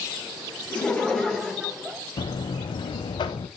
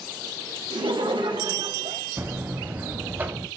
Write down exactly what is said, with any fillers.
(no speech)